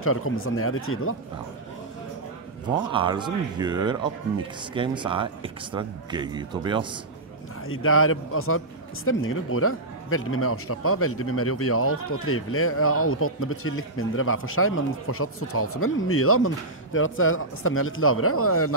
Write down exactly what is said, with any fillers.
klarer å komme seg ned i tide da. Ja. Hva er det som gjør at Mix Games er ekstra gøy, Tobias? Nei, det er altså, stemningen rundt bordet. Veldig mye mer avslappet, veldig mye mer jovialt og trivelig. Alle pottene betyr litt mindre hver for seg, men fortsatt totalt som en mye da. Men det gjør at stemningen er litt lavere,